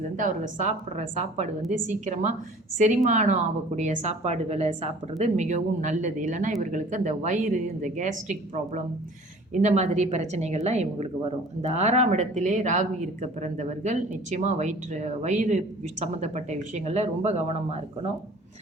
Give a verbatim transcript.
வந்து அவர்கள் சாப்பிட்ற சாப்பாடு வந்து சீக்கிரமாக செரிமானம் ஆகக்கூடிய சாப்பாடுகளை சாப்பிட்றது மிகவும் நல்லது. இல்லைன்னா இவர்களுக்கு அந்த வயிறு, இந்த கேஸ்ட்ரிக் ப்ராப்ளம், இந்த மாதிரி பிரச்சனைகள்லாம் இவங்களுக்கு வரும். இந்த ஆறாம் இடத்திலே ராகு இருக்க பிறந்தவர்கள் நிச்சயமாக வயிற்று வயிறு சம்மந்தப்பட்ட விஷயங்களில் ரொம்ப கவனமாக இருக்கணும்.